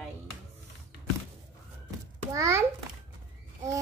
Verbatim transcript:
One.